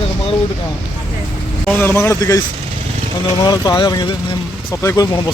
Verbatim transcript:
നെടുമങ്ങാട് പോയിട്ട് കാണാം. നെടുമങ്ങാട് എത്തി ഗൈസ്. നെടുമങ്ങാട് താഴെ ഇറങ്ങിയത് സപ്ലൈക്കോയിൽ പോകണം.